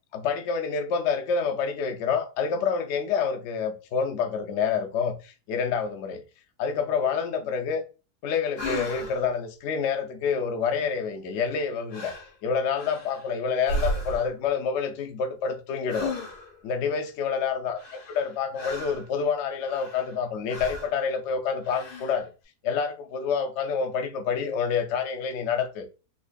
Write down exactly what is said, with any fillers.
படிக்க வேண்டிய நிர்பந்தம் இருக்கு. நம்ம படிக்க வைக்கிறோம். அதுக்கப்புறம் அவனுக்கு எங்க அவனுக்கு ஃபோன் பார்க்கறதுக்கு நேரம் இருக்கும். இரண்டாவது முறை. அதுக்கப்புறம் வளர்ந்த பிறகு பிள்ளைகளுக்கு இருக்கிறதான அந்த ஸ்கிரீன் நேரத்துக்கு ஒரு வரையறை வைங்க. எல்லையை வகுங்க. இவ்வளவு நாள் தான் பார்க்கணும். இவ்வளவு நேரம் தான் பார்க்கணும். அதுக்கு மேல மொபைலை தூக்கி போட்டு படுத்து தூங்கிடணும். இந்த டிவைஸ்க்கு இவ்வளவு நேரம் தான். கம்ப்யூட்டர் பார்க்கும்பொழுது ஒரு பொதுவான அறையில தான் உட்கார்ந்து பார்க்கணும். நீ தனிப்பட்ட அறையில போய் உட்கார்ந்து பார்க்க கூடாது. எல்லாருக்கும் பொதுவா உட்கார்ந்து உன் படிப்பை படி, உன்னுடைய காரியங்களை நீ நடத்து.